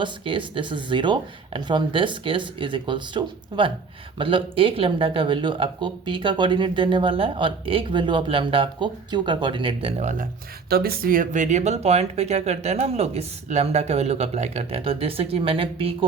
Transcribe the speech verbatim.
first case this is zero and from this case is equals to one. मतलब एक lambda का value आपको p का coordinate देने वाला है और एक वैल्यू ऑफ लैम्डा आपको q का कोऑर्डिनेट देने वाला है। तो अब इस वेरिएबल पॉइंट पे क्या करते हैं ना हम लोग, इस लैम्डा का वैल्यू को अप्लाई करते हैं। तो जैसे कि मैंने p को